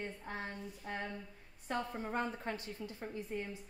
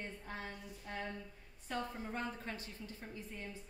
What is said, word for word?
and um, staff from around the country, from different museums,